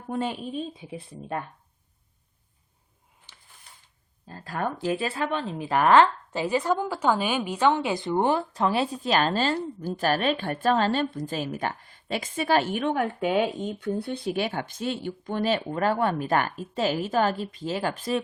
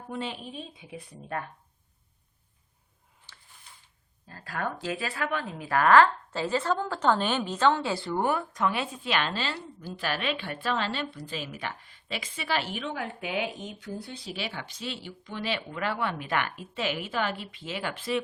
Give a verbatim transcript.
사분의 일이 되겠습니다. 다음 예제 사 번입니다. 자, 예제 사 번부터는 미정계수, 정해지지 않은 문자를 결정하는 문제입니다. x가 이로 갈 때 이 분수식의 값이 육분의 오라고 합니다. 이때 a 더하기 b의 값을